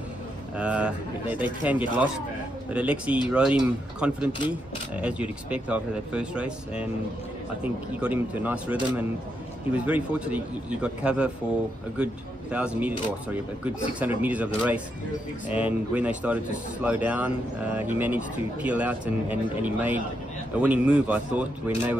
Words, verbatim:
Uh, they, they can get lost, but Alexi rode him confidently, uh, as you'd expect after that first race, and I think he got him to a nice rhythm, and he was very fortunate. He, he got cover for a good thousand meters, or sorry, a good six hundred meters of the race, and when they started to slow down, uh, he managed to peel out, and, and, and he made a winning move, I thought, when they were